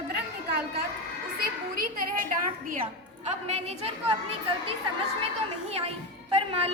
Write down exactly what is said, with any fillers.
शतरंज निकालकर उसे पूरी तरह डांट दिया। अब मैनेजर को अपनी गलती समझ में तो नहीं आई, पर मालूम